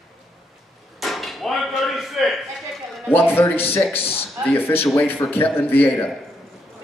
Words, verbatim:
one thirty-six. one thirty-six, the official weight for Ketlin Vieira.